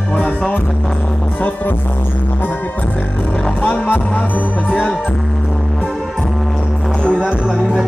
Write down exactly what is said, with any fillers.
corazón de todos nosotros estamos aquí presentes, pero más, más, más especial cuidar la vida